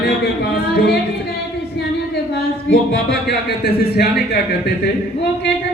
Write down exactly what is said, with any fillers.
के पास जो गए थे सियाने के पास, वो बाबा क्या कहते थे, सियाने क्या कहते थे? वो कहते